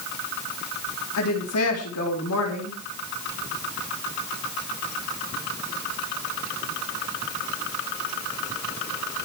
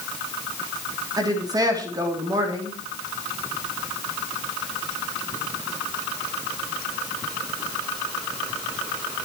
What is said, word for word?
I didn't say I should go in the morning.